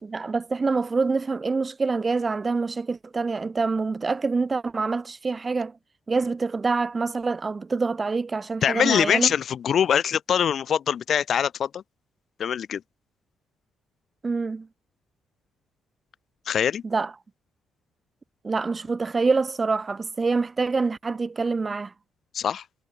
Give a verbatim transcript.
لا بس احنا المفروض نفهم ايه المشكلة، جايز عندها مشاكل تانية، انت م- متأكد ان انت ما عملتش فيها حاجة؟ جايز بتخدعك مثلا او بتضغط عليك عشان حاجة تعمل لي معينة. منشن في الجروب، قالت لي الطالب المفضل بتاعي تعالى اتفضل، تعمل لي كده. امم. تخيلي. لا لا مش متخيلة الصراحة، بس هي محتاجة ان حد يتكلم معاها. صح.